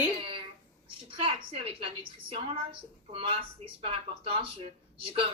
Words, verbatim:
Je suis très axée avec la nutrition, là. Pour moi, c'est super important. Je, j'ai comme